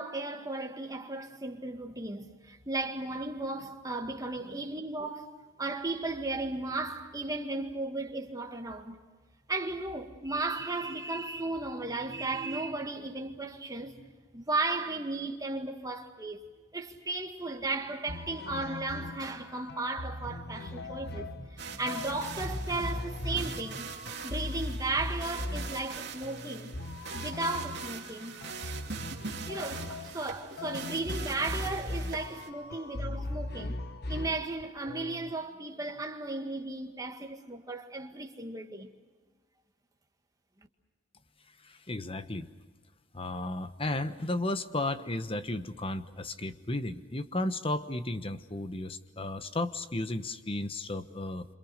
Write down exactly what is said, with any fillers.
Air quality affects simple routines like morning walks uh, becoming evening walks or people wearing masks even when COVID is not around. And you know, mask has become so normalized that nobody even questions why we need them in the first place. It's painful that protecting our lungs has become part of our fashion choices. And doctors tell us the same thing. Breathing bad air is like smoking without smoking. You know, sorry, sorry, breathing bad air is like smoking without smoking. Imagine uh, millions of people unknowingly being passive smokers every single day. Exactly. Uh, and the worst part is that you do can't escape breathing. You can't stop eating junk food. You uh, stop using screens. Stop. Uh,